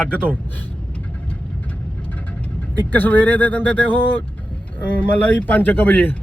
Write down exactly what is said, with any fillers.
ਅੱਗ ਤੋਂ ਇੱਕ ਸਵੇਰੇ ਦੇ ਦਿੰਦੇ ਤੇ ਉਹ ਮੰਨ ਲਾ ਵੀ ਪੰਜ ਕੁ ਵਜੇ